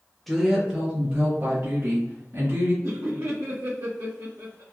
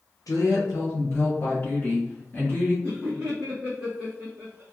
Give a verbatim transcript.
Juliet felt impelled by duty, and duty